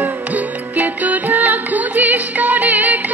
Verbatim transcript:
কে তোরা খুঁজিস